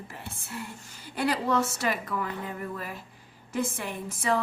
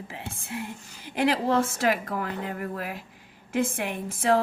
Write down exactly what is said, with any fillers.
the best. And it will start going everywhere. Just saying. So